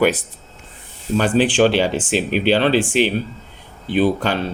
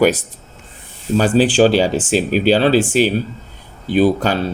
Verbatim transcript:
request. You must make sure they are the same. If they are not the same, you can